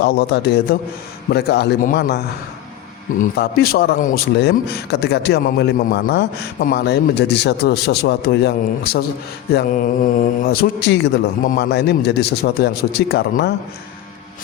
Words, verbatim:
Allah tadi itu mereka ahli memanah. Hmm, tapi seorang muslim ketika dia memilih memanah, memanah ini menjadi sesuatu, sesuatu yang ses, yang suci gitu loh. Memanah ini menjadi sesuatu yang suci karena